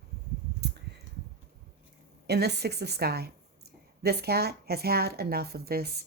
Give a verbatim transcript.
In this Six of Sky, this cat has had enough of this